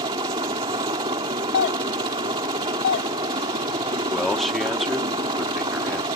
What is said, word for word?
Well, she answered, lifting her hands